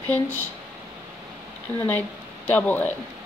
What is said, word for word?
pinch, and then I double it.